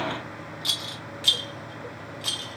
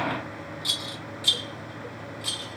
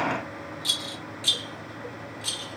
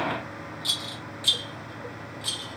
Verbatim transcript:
(no speech)